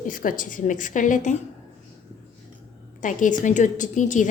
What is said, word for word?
इसको अच्छे से मिक्स कर लेते हैं ताकि इसमें जो जितनी चीज़ें